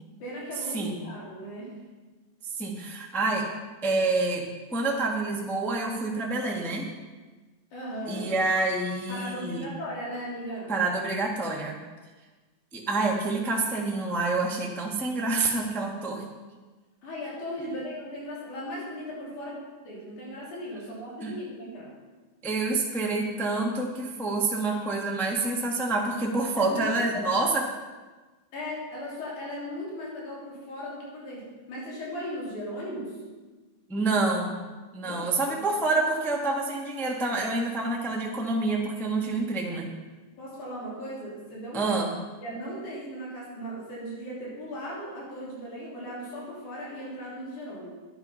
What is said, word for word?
Pena que é muito Sim, caro, né? sim. Ai, é, quando eu tava em Lisboa, eu fui pra Belém, né? E Aham. Parada aí, obrigatória, né, amiga? parada obrigatória. E, ai, aquele castelinho lá eu achei tão sem graça aquela torre. Ai, a Torre de Belém não tem graça. Ela é mais bonita por fora que por dentro. Não tem graça nenhuma, só mostra bonita pra entrar. Eu esperei tanto que fosse uma coisa mais sensacional, porque por foto ela é, nossa, É, ela, só, ela é muito mais legal por fora do que por dentro. Mas você chegou aí nos Jerônimos? não, não. Eu só vi por fora porque eu tava sem dinheiro, tava, eu ainda tava naquela de economia porque eu não tinha um emprego, né? Posso falar uma coisa? Você deu uma sorte. Ah, Devia não ter ido na casa. na- Você devia ter pulado a Torre de Belém, olhado só por fora e entrado nos Jerônimos.